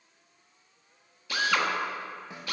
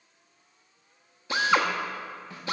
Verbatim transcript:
(no speech)